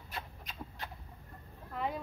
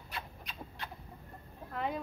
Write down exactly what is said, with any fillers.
आज